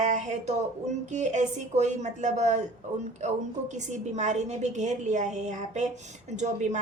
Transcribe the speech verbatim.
है तो उनकी ऐसी कोई मतलब उन उनको किसी बीमारी ने भी घेर लिया है यहाँ पे, जो बीमारी